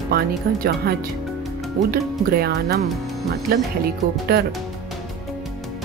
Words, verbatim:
पानी का जहाज। उद्ग्रयानम मतलब हेलीकॉप्टर।